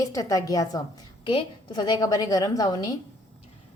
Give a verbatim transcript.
Paste आता घ्यायचं. Okay, तर सध्या एका बरे गरम जाऊनी